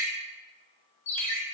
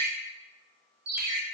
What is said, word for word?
(no speech)